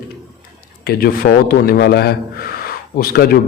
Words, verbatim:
कि जो फौत होने वाला है उसका जो